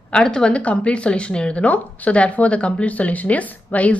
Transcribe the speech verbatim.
அடுத்து வந்து complete solution எழுதணும். So therefore the complete solution is y is